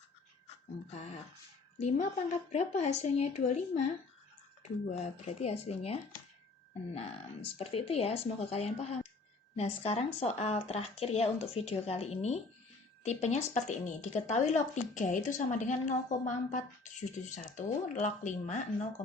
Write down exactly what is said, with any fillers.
empat. lima pangkat berapa hasilnya? dua puluh lima. dua, berarti hasilnya enam. Seperti itu ya, semoga kalian paham. Nah, sekarang soal terakhir ya untuk video kali ini. Tipenya seperti ini. Diketahui log tiga itu sama dengan nol koma empat tujuh tujuh satu, log lima nol koma